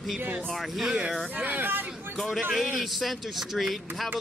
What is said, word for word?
people yes. are here, yes. Yes. Go to eighty Center Street and have a